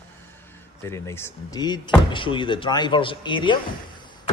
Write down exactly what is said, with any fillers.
Very nice indeed. Let me show you the driver's area.